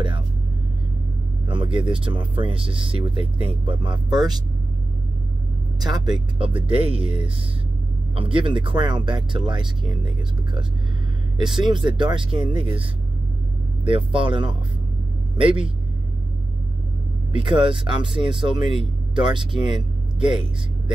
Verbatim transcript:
out. And I'm gonna give this to my friends just to see what they think. But my first topic of the day is I'm giving the crown back to light-skinned niggas, because it seems that dark-skinned niggas, they're falling off. Maybe because I'm seeing so many dark-skinned gays.